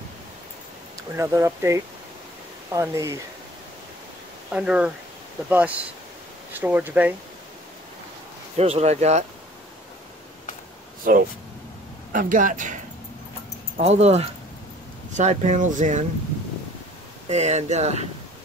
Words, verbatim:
Another update on the under the bus storage bay. Here's what I got. So I've got all the side panels in, and uh,